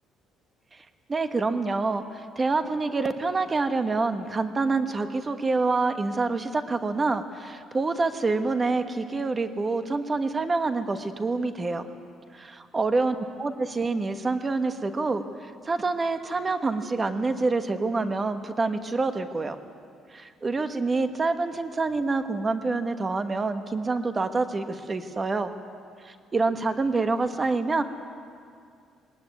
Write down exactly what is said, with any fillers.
네, 그럼요. 대화 분위기를 편하게 하려면 간단한 자기소개와 인사로 시작하거나 보호자 질문에 귀 기울이고 천천히 설명하는 것이 도움이 돼요. 어려운 용어 대신 일상 표현을 쓰고 사전에 참여 방식 안내지를 제공하면 부담이 줄어들고요. 의료진이 짧은 칭찬이나 공감 표현을 더하면 긴장도 낮아질 수 있어요. 이런 작은 배려가 쌓이면